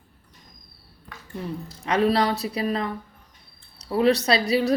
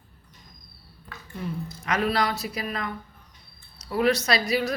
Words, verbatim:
হুম আলু নাও, চিকেন নাও, ওগুলোর সাইড যেগুলো